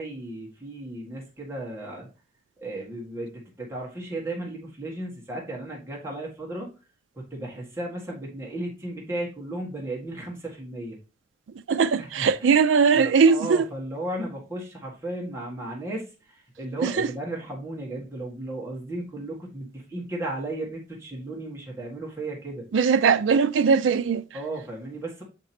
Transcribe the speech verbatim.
في في ناس كده آه، ب- ب- بتعرفيش، هي دايما ليج اوف ليجندز ساعات، يعني انا جات عليا فتره كنت بحسها مثلا بتنقلي التيم بتاعي كلهم بني ادمين خمسة في المية. يا ف... نهار اه اسود. فاللي هو انا بخش حرفيا مع مع ناس اللي هو يا جدعان ارحموني، يا جدعان انتوا لو لو قاصدين كلكم متفقين كده عليا ان انتوا تشلوني، مش هتعملوا فيا كده. مش هتقبلوا كده فيا. اه فاهماني، بس